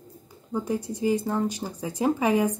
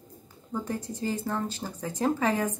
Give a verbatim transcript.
вот эти две изнаночных, затем провязываем